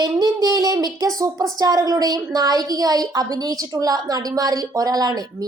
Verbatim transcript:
തെന്നിന്ത്യയിലെ മിക്ക സൂപ്പർ സ്റ്റാറുകളുടെയും നായികയായി അഭിനയിച്ചിട്ടുള്ള നടിമാരിൽ ഒരാളാണ് മീന.